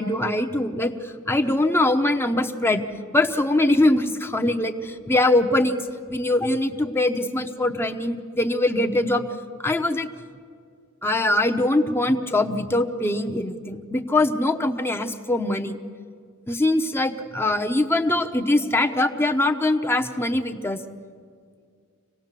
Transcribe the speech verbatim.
do I too. Like I don't know how my number spread, but so many members calling. Like we have openings. We knew you need to pay this much for training, then you will get a job. I was like, I I don't want job without paying anything because no company asks for money. Since like uh, even though it is startup, they are not going to ask money with us.